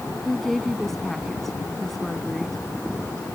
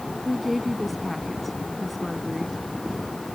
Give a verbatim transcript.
Who gave you this packet, Miss Marguerite?